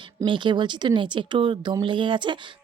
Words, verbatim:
মেয়েকে বলছি তুই নেচে একটু দম লেগে গেছে